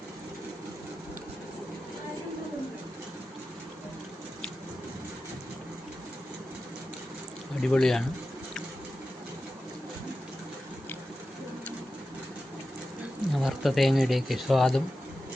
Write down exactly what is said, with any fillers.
അടിപൊളിയാണ്. വറുത്ത തേങ്ങയുടെയൊക്കെ സ്വാദും